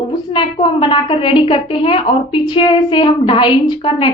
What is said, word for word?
उस नेक को हम बनाकर रेडी करते हैं और पीछे से हम ढाई इंच का नेक